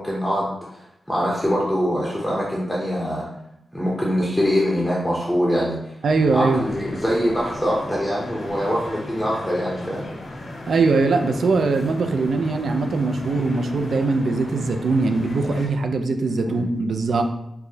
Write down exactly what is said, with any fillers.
ممكن اقعد مع نفسي برضو اشوف اماكن تانية ممكن نشتري ايه من هناك مشهور يعني. ايوه ايوه اعمل زي بحث اكتر يعني وافهم الدنيا اكتر يعني فاهم. ايوه ايوه، لا بس هو المطبخ اليوناني يعني عامه مشهور، ومشهور دايما بزيت الزيتون، يعني بيطبخوا اي حاجه بزيت الزيتون بالظبط.